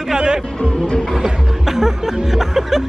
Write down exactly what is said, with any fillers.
Cadê?